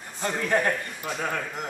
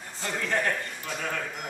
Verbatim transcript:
Oh yeah, I know.